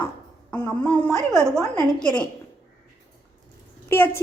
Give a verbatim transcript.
அவங்க அம்மா மாதிரி வருவான்னு நினைக்கிறேன். இப்படியாச்சு.